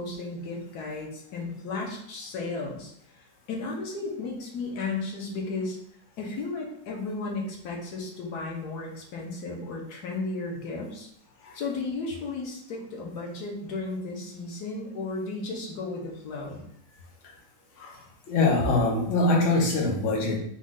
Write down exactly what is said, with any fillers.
posting gift guides and flash sales. And honestly, it makes me anxious because I feel like everyone expects us to buy more expensive or trendier gifts. So, do you usually stick to a budget during this season or do you just go with the flow? Yeah, um, well, I try to set a budget